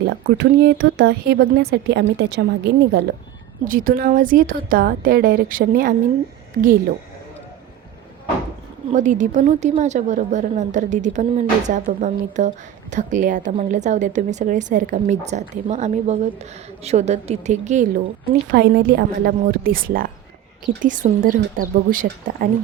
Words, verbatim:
लागला. कुठून येत होता हे बघण्यासाठी आम्ही त्याच्या मागे निघालो. जिथून आवाज येत होता त्या डायरेक्शनने आम्ही गेलो. मग दीदी पण होती माझ्याबरोबर. नंतर दीदी पण म्हणली जा बाबा मी तर थकले आता. म्हणलं जाऊ द्या तुम्ही सगळे सारखा मीच जाते. मग आम्ही बघत शोधत तिथे गेलो आणि फायनली आम्हाला मोर दिसला. किती सुंदर होता बघू शकता. आणि